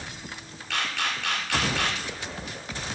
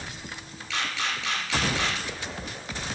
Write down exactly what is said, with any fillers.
(no speech)